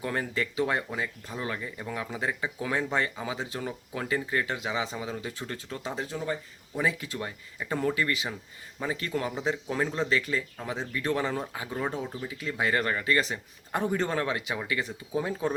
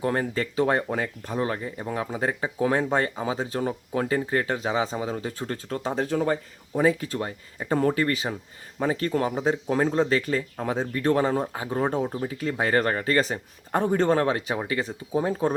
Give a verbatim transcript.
comment দেখতেও ভাই অনেক ভালো লাগে এবং আপনাদের একটা কমেন্ট ভাই আমাদের জন্য কন্টেন্ট ক্রিয়েটার যারা আছে আমাদের মধ্যে ছোটো ছোটো তাদের জন্য ভাই অনেক কিছু ভাই একটা মোটিভেশন মানে কী কম আপনাদের কমেন্টগুলো দেখলে আমাদের ভিডিও বানানোর আগ্রহটা অটোমেটিকলি বাইরে জায়গা ঠিক আছে আরও ভিডিও বানাবার ইচ্ছা করে ঠিক আছে তো কমেন্ট করবে